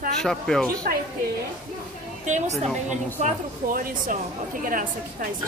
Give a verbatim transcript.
Chapéus de paetê. Temos Pegar também um ele em quatro cores, ó. Olha que graça que tá esse